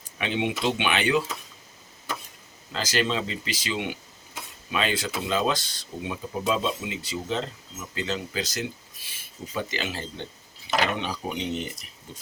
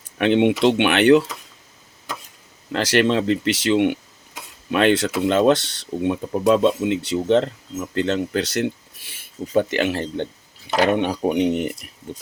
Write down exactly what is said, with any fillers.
ang imong tug maayo. Nasa mga bimpis yung maayo sa itong lawas ug makapababa punig sugar, mga pilang percent ug pati ang high blood. Karon ako ni